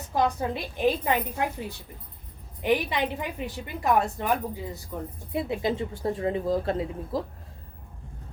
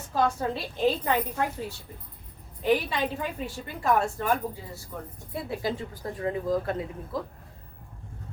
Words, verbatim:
Cost అండి eight ninety five free shipping. Eight ninety five free shipping. కావాల్సిన వాళ్ళు book చేసేసుకోండి. ఓకే, దగ్గర చూపిస్తాను చూడండి వర్క్ అనేది మీకు.